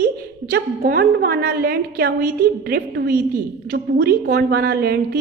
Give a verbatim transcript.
जब गोंडवाना लैंड क्या हुई थी, ड्रिफ्ट हुई थी, जो पूरी गोंडवाना लैंड थी